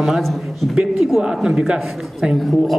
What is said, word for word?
समाज व्यक्तिको आत्मविकास चाहिँ को